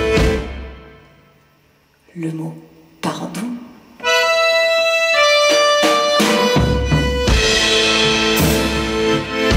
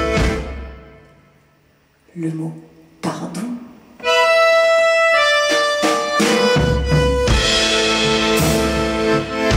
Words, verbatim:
Le mot pardon.